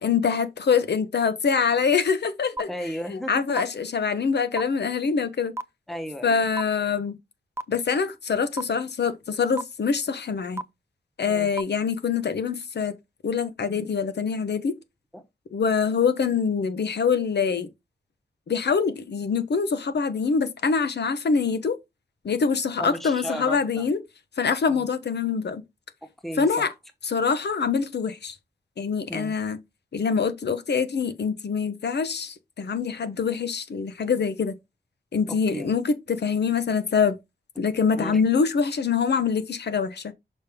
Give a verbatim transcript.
انت هتخش انت هتصيع عليا. ايوه. عارفه بقى ش- شبعانين بقى كلام من اهالينا وكده. ايوه ف ايوه. بس انا اتصرفت بصراحه تص- تصرف مش صح معاه. مم. آه يعني كنا تقريبا في اولى اعدادي ولا تانية اعدادي، وهو كان بيحاول بيحاول ي- نكون صحاب عاديين، بس انا عشان عارفه نيته نيته مش صحاب اه اكتر من مش صحاب رابطة. عاديين، فانا قافله مم. الموضوع تماما بقى. اوكي فانا صح. بصراحه عملته وحش. يعني مم. انا لما قلت لاختي قالت لي انتي ما ينفعش تعاملي حد وحش لحاجه زي كده، انتي اوكي. ممكن تفهميه مثلا السبب، لكن ما مم. تعاملوش وحش عشان هو ما عملكيش حاجه وحشه.